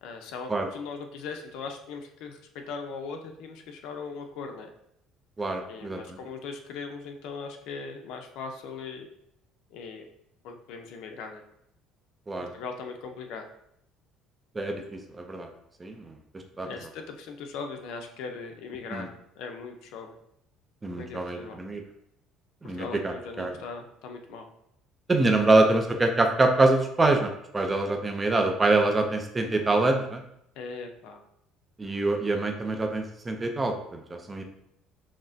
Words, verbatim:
Ah, se ela se Claro, nós não quisesse, então acho que tínhamos que respeitar um ao outro e tínhamos que chegar a um acordo, né? claro, E, mas exatamente. como os dois queremos, então acho que é mais fácil e, e quando podemos emigrar, né? Claro. Portugal está muito complicado. É difícil, é verdade. Sim, não, tens toda a É razão. setenta por cento dos jovens, né? Acho que quer Hum, emigrar. É muito jovem tem muito aqui em jovem Portugal. inimigo. Ninguém Portugal quer aqui cá hoje em dia ficar. está, está muito mal. A minha namorada também só quer cá ficar por causa dos pais, não é? Porque os pais dela já têm uma idade. O pai dela já tem setenta e tal anos, né? É pá. E, o- e a mãe também já tem sessenta e tal. Portanto, já são, i-